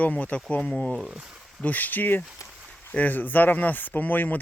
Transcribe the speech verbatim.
В цьому такому дощі. Зараз в нас, по-моєму,